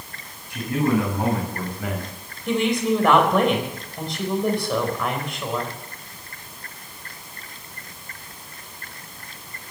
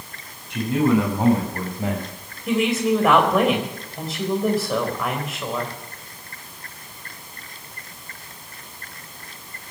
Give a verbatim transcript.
She knew in a moment what it meant. He leaves me without blame, and she will live so, I am sure.